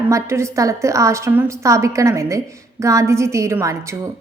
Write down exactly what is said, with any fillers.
മറ്റൊരു സ്ഥലത്ത് ആശ്രമം സ്ഥാപിക്കണമെന്ന് ഗാന്ധിജി തീരുമാനിച്ചു.